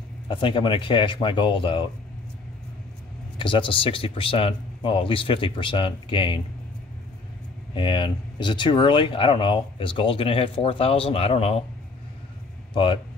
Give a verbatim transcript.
I think I'm going to cash my gold out, because that's a sixty percent, well, at least fifty percent gain. And is it too early? I don't know. Is gold going to hit four thousand? I don't know. But